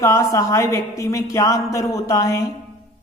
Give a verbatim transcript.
का सहाय व्यक्ति में क्या अंतर होता है?